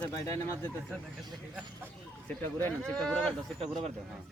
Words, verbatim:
ভাই ডাইনে মাছ যেতেছে সেটটা ঘুরে না সেটটা ঘুরে বার দাও সেটটা ঘুরে বার দাও হ্যাঁ